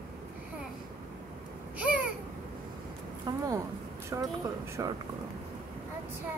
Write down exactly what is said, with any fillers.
अम्मू short करो short करो। अच्छा